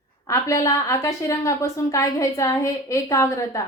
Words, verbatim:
आपल्याला आकाशी रंगापासून काय घ्यायचं आहे? एकाग्रता.